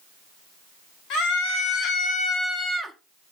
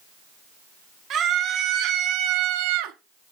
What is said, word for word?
(no speech)